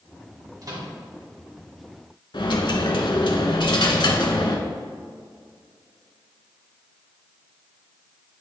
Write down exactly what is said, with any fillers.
(no speech)